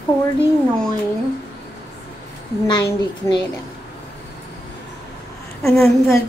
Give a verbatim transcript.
forty-nine ninety Canadian. And then the